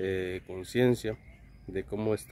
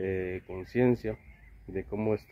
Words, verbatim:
eh, conciencia de cómo está